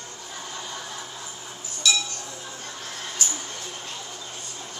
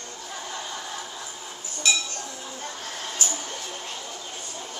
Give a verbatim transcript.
(no speech)